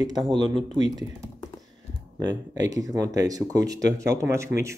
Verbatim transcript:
que tá rolando no Twitter, né? Aí o que que acontece? O Cold Turkey automaticamente